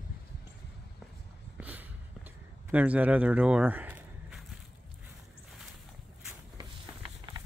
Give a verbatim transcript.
There's that other door.